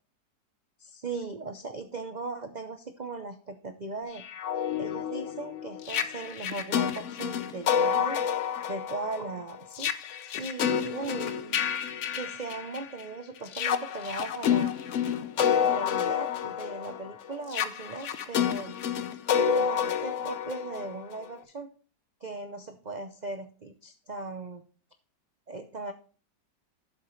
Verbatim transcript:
Sí, o sea, y tengo, tengo así como la expectativa de, ellos dicen que este va a ser el mejor live action de toda, de toda la, sí, y bueno, que se han mantenido supuestamente pegados a la, a la realidad de la película original, pero existen propios de un live action que no se puede hacer Stitch tan, eh, tan